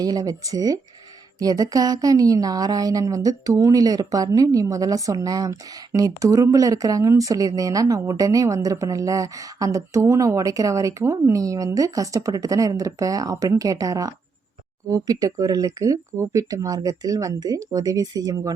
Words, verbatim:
கையில் வச்சு, எதுக்காக நீ நாராயணன் வந்து தூணில் இருப்பார்னு நீ முதல்ல சொன்ன, நீ துரும்பில் இருக்கிறாங்கன்னு சொல்லியிருந்தேன்னா நான் உடனே வந்திருப்பேன்ல, அந்த தூணை உடைக்கிற வரைக்கும் நீ வந்து கஷ்டப்பட்டுட்டு தானே இருந்திருப்ப அப்படின்னு கேட்டாராம். கூப்பிட்ட குரலுக்கு கூப்பிட்ட மார்க்கத்தில் வந்து உதவி செய்யும் குணம்